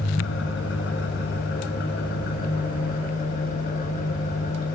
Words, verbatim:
(no speech)